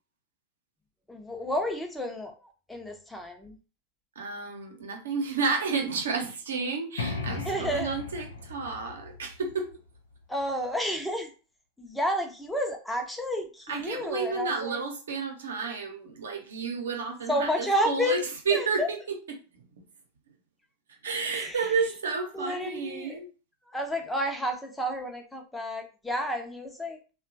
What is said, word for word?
W what were you doing in this time? Um, nothing that interesting. I'm scrolling on TikTok. Oh, yeah, like he was actually cute. I can't believe in that like, little span of time, like you went off and so had much this whole experience. That is so funny. I was like, oh, I have to tell her when I come back. Yeah, and he was like,